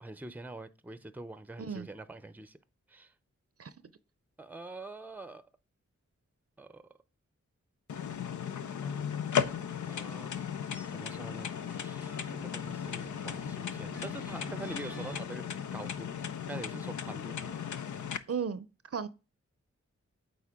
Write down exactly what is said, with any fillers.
很休闲啊，我我一直都往着很休闲的方向去想。呃呃，怎么说呢？但是他刚才你没有说到他这个高度，刚才你是说宽度。嗯，宽。